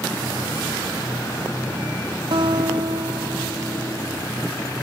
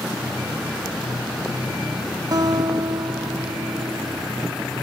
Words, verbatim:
(no speech)